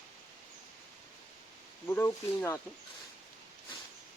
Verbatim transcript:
Buraya clean natin.